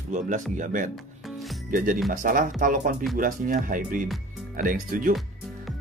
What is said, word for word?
dua belas giga byte. Gak jadi masalah kalau konfigurasinya hybrid. Ada yang setuju?